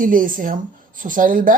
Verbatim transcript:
इसीलिए इसे हम सुसाइडल बैग